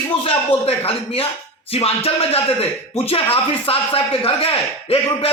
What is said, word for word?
मुंह से आप बोलते हैं खालिद मियां सीमांचल में जाते थे, पूछे हाफिज साद साहब के घर गए, एक रुपया